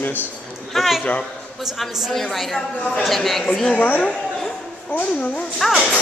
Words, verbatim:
Miss, what's Hi. your job? I'm a senior writer for Jet Magazine. Are you a writer? Mm-hmm. Oh, I didn't know that. Oh.